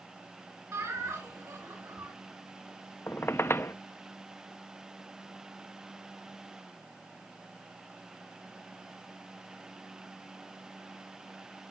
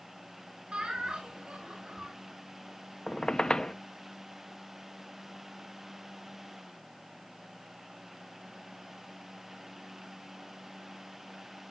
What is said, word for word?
(no speech)